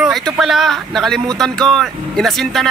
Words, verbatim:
Ito pala, nakalimutan ko, inasinta na